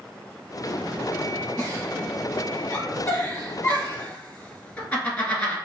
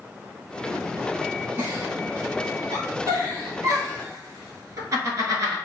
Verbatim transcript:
(no speech)